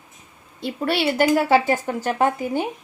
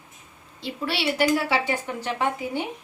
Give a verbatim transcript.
ఇప్పుడు ఈ విధంగా కట్ చేసుకున్న చపాతీని